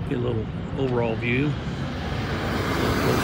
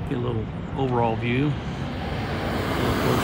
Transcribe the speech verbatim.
Get a little overall view.